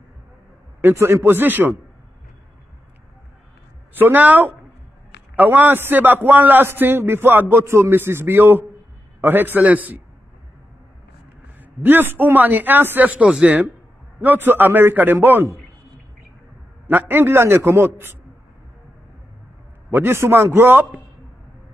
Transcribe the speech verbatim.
into imposition. So now, I want to say back one last thing before I go to Missus Bio, Her Excellency. This woman, ancestors them, not to America them born. Now England they come out. But this woman grew up